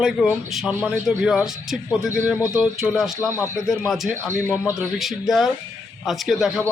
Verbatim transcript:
আসসালামু আলাইকুম সম্মানিত ভিউয়ার্স, ঠিক প্রতিদিনের মতো চলে আসলাম আপনাদের মাঝে। আমি মোহাম্মদ রফিক শিকদার। আজকে দেখাবো